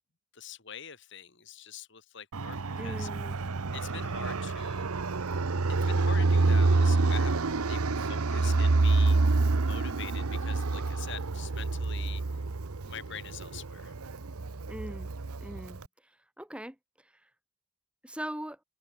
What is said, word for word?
the sway of things just with, like, work because it's been hard to it's been hard to do that, honestly. I haven't been able to focus and be motivated because, like I said, just mentally, my brain is elsewhere. Mm, mm. Okay. So